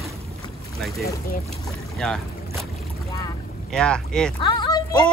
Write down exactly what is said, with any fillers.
Like this. Like this. Yeah. Yeah. Yeah. It. Oh, oh,